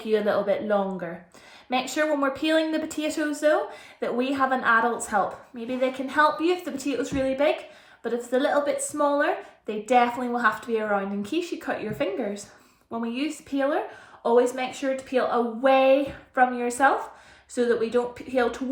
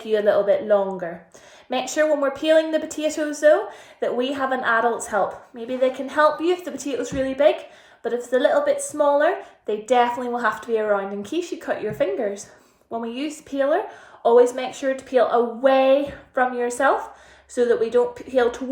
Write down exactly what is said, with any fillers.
you a little bit longer. Make sure when we're peeling the potatoes though, that we have an adult's help. Maybe they can help you if the potato's really big, but if it's a little bit smaller, they definitely will have to be around in case you cut your fingers. When we use peeler, always make sure to peel away from yourself so that we don't peel towards